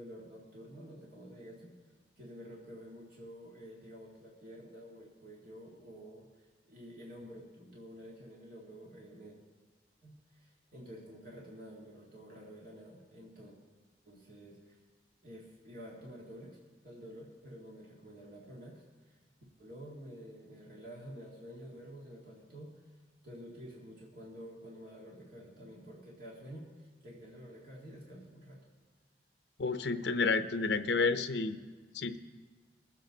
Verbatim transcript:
dolor nocturno, no sé cómo se dice eso, que se me rompe mucho, eh, digamos, la pierna o el cuello o, y el hombro. Tu- Tuve una lesión en el hombro, eh, me- entonces como que a rato me daba un dolor todo raro de la nada. Entonces eh, iba a tomar Dolex para el dolor, pero no me recomendaron la Pronax. Dolor, me, me relaja, me da sueño, duermo, se me pasa todo. Entonces lo utilizo mucho cuando, cuando me da dolor de cabeza también, porque te da sueño, te quita el dolor de cabeza y descansas un rato. O sí, tendrá, tendrá que ver si, si